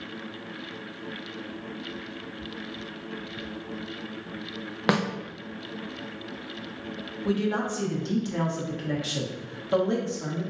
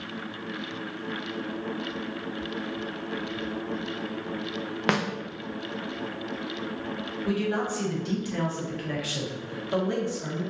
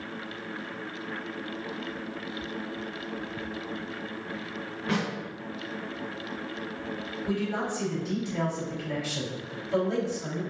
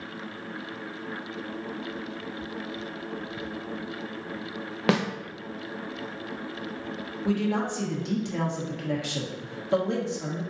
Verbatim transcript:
We do not see the details of the connection. The links are